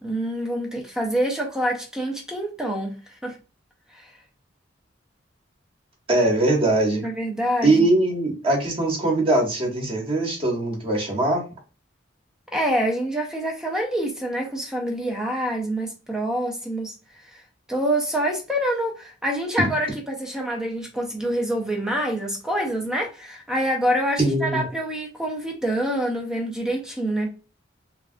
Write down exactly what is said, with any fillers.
Hum, vamos ter que fazer chocolate quente quentão. É Não é verdade. verdade? E a questão dos convidados, você já tem certeza de todo mundo que vai chamar? É, a gente já fez aquela lista, né, com os familiares mais próximos. Tô só esperando. A gente agora aqui com essa chamada, a gente conseguiu resolver mais as coisas, né? Aí agora eu acho que já dá pra Sim. eu ir convidando, vendo direitinho, né?